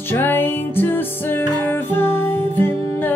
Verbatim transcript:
trying to survive in